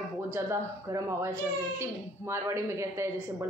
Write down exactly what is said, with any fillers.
बहुत ज़्यादा गर्म हवाएं चल रही थी। मारवाड़ी में कहते हैं जैसे